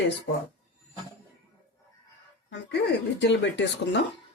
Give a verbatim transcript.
వేసుకోవాలి. మనకి విజిల్ పెట్టేసుకుందాం.